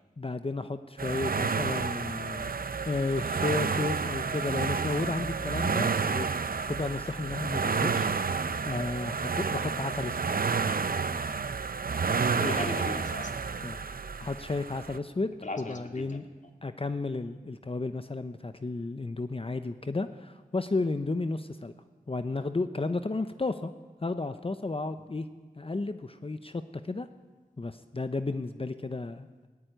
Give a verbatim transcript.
بعدين احط شويه مثلا آه، صويا صوص او كده لو مش موجود عندي الكلام ده. طبعا نصيحة ان احنا ما نزودش. آه، هحط بحط عسل اسود. احط شويه عسل اسود العسل الاسود وبعدين جدا. اكمل ال- التوابل مثلا بتاعت الاندومي عادي وكده، واسلق الاندومي نص سلقه، وبعدين ناخده الكلام ده طبعا في طاسه، اخده على الطاسه واقعد ايه اقلب وشويه شطه كده وبس. ده ده بالنسبه لي كده